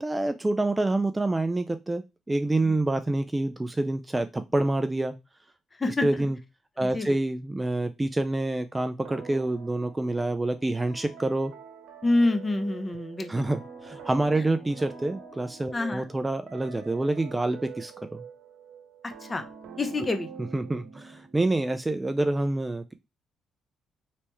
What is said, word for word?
है, छोटा-मोटा हम उतना माइंड नहीं करते। एक दिन बात नहीं की, दूसरे दिन शायद थप्पड़ मार दिया, तीसरे दिन ऐसे जी। ही म टीचर ने कान पकड़ के वो दोनों को मिलाया, बोला कि हैंडशेक करो। हुँ, हुँ, हुँ, हुँ, हुँ, बिल्कुल। हमारे जो टीचर थे क्लास सेवन हाँ, में वो हाँ। थोड़ा अलग जाते थे, बोले कि गाल पे किस करो। अच्छा, किसी के भी? नहीं, नहीं ऐसे अगर हम